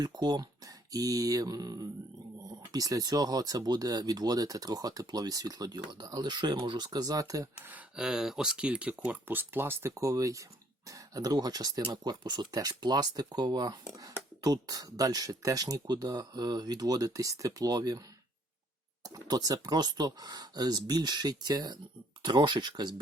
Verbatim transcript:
і після цього це буде відводити трохи тепло від світлодіода. Але що я можу сказати, оскільки корпус пластиковий, друга частина корпусу теж пластикова, тут далі теж нікуди відводитись теплові, то це просто збільшить, трошечки збільшить